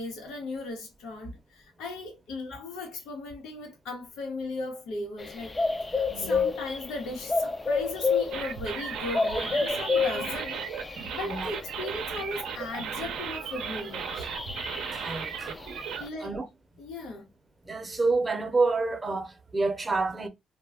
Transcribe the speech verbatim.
or a new restaurant, I love experimenting with unfamiliar flavors. Like sometimes the dish surprises me in a very good way and some doesn't. But the experience always adds up to my food memories. Okay. Uh, Like, no? yeah. Uh, so whenever uh, we are traveling